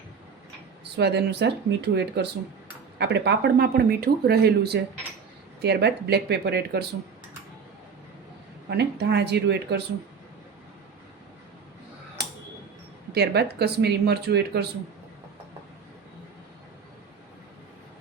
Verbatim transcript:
સ્વાદ અનુસાર મીઠું એડ કરશું. આપણે પાપડમાં પણ મીઠું રહેલું છે. ત્યારબાદ બ્લેક પેપર એડ કરશું અને ધાણા જીરું એડ કરશું. ત્યારબાદ કશ્મીરી મરચું એડ કરશું.